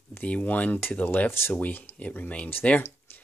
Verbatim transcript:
the one to the left so we it remains there.